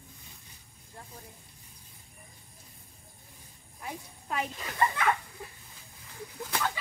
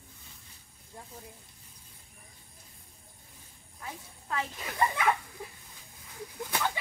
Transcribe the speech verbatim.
যা করে I spike